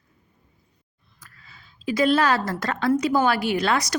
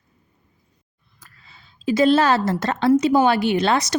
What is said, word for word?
ಇದೆಲ್ಲ ಆದ ನಂತರ ಅಂತಿಮವಾಗಿ ಲಾಸ್ಟ್